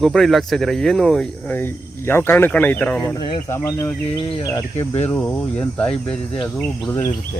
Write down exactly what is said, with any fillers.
ಗೊಬ್ಬರ ಇಲ್ಲ ಹಾಕ್ತಾ ಇದ್ದೀರಾ, ಏನು ಯಾವ ಕಾರಣ ಕಾರಣ ಈ ಥರ ಮಾಡಿ? ಸಾಮಾನ್ಯವಾಗಿ ಅಡಿಕೆ ಬೇರು ಏನು ತಾಯಿ ಬೇರಿದೆ ಅದು ಬುಡದಲ್ಲಿರುತ್ತೆ.